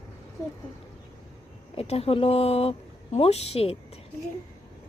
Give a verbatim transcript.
এটা হলো মসজিদ।